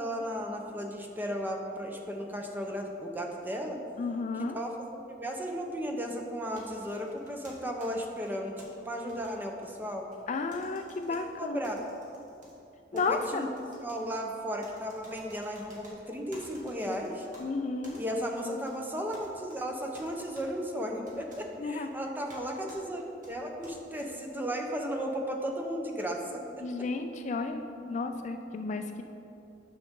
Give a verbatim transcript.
lá na, na fila de espera lá, pra, esperando castrar o gato, o gato dela, uhum. que tava fazendo diversas roupinhas dessa com a tesoura pro pessoal que tava lá esperando, tipo, pra ajudar, né, o pessoal. Ah, que bacana. Nossa! Tinha um pessoal lá fora que tava vendendo as roupas por trinta e cinco reais. Uhum. E essa moça tava só lá com a tesoura, ela só tinha uma tesoura no sonho. Ela tava lá com a tesoura dela, com os tecidos lá e fazendo roupa pra todo mundo de graça. Gente, olha, nossa, mas que